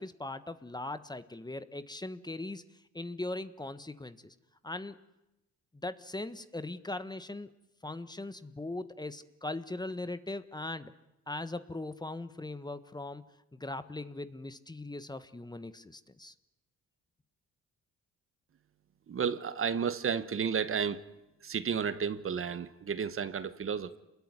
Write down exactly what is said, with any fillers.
is part of large cycle where action carries enduring consequences, and that sense reincarnation functions both as cultural narrative and as a profound framework from grappling with mysterious of human existence. Well, I must say I'm feeling like I'm sitting on a temple and getting some kind of philosophy.